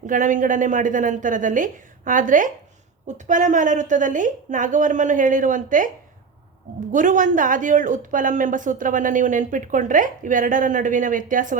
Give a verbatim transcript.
ಗಣವಿಂಗಡಣೆ ಮಾಡಿದ ನಂತರದಲ್ಲಿ. ಆದರೆ ಉತ್ಪಲಮಾಲ ವೃತ್ತದಲ್ಲಿ ನಾಗವರ್ಮನು ಹೇಳಿರುವಂತೆ ಗುರುವಂದ ಆದಿಯೋಳ್ ಉತ್ಪಲಂ ಎಂಬ ಸೂತ್ರವನ್ನು ನೀವು ನೆನ್ಪಿಟ್ಕೊಂಡ್ರೆ ಇವೆರಡರ ನಡುವಿನ ವ್ಯತ್ಯಾಸ